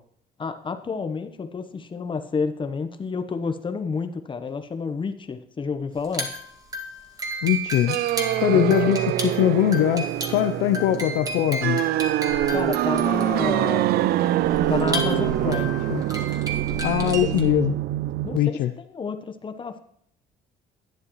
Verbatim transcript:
A- atualmente eu tô assistindo uma série também que eu tô gostando muito, cara. Ela chama Reacher. Você já ouviu falar? Witcher. Cara, eu já vi esse título em algum lugar. Tá, tá em qual plataforma? Cara, tá na, tá na Amazon Prime. Ah, esse mesmo. Não sei se Witcher. tem outras plataformas.